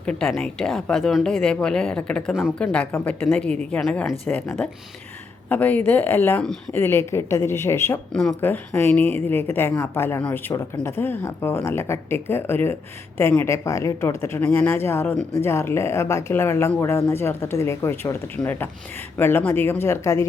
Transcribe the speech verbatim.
കിട്ടാനായിട്ട്. അപ്പോൾ അതുകൊണ്ട് ഇതേപോലെ ഇടയ്ക്കിടയ്ക്ക് നമുക്ക് ഉണ്ടാക്കാൻ പറ്റുന്ന രീതിക്കാണ് കാണിച്ചു തരുന്നത്. അപ്പോൾ ഇത് എല്ലാം ഇതിലേക്ക് ഇട്ടതിന് ശേഷം നമുക്ക് ഇനി ഇതിലേക്ക് തേങ്ങാപ്പാലാണ് ഒഴിച്ചു കൊടുക്കേണ്ടത്. അപ്പോൾ നല്ല കട്ടിക്ക് ഒരു തേങ്ങയുടെ പാൽ ഇട്ട് കൊടുത്തിട്ടുണ്ട്. ഞാൻ ആ ജാറ് ജാറിൽ ബാക്കിയുള്ള വെള്ളം കൂടെ ഒന്ന് ചേർത്തിട്ട് ഇതിലേക്ക് ഒഴിച്ചു കൊടുത്തിട്ടുണ്ട് കേട്ടോ. വെള്ളം അധികം ചേർക്കാതിരിക്കും